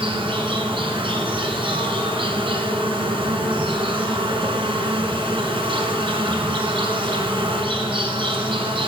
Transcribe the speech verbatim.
(no speech)